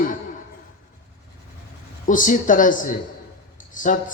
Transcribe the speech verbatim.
उसी तरह से सत